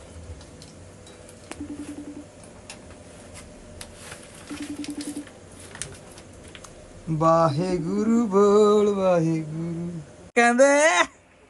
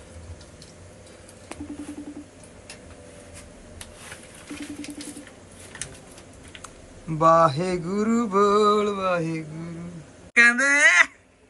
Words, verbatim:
ਵਾਹਿਗੁਰੂ ਬੋਲ ਵਾਹਿਗੁਰੂ ਕਹਿੰਦੇ